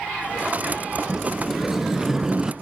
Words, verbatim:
(no speech)